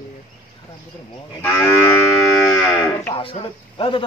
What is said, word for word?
사람들은 뭐? 아, 손을, 아, 너, 너.